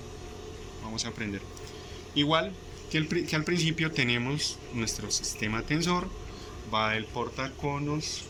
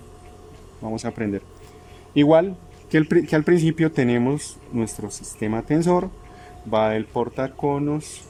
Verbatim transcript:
Vamos a aprender. Igual que, el, que al principio tenemos nuestro sistema tensor, va del portaconos